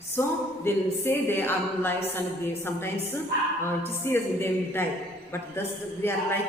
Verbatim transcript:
So they'll say they are lives and they sometimes uh, it is serious, they will die. But thus they are like